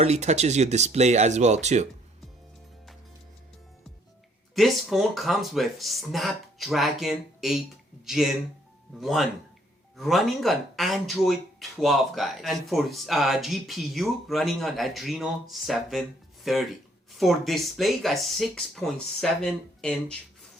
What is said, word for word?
It touches your display as well too. This phone comes with Snapdragon eight Gen one, running on Android twelve, guys, and for uh, G P U running on Adreno seven thirty. For display, guys, six point seven inch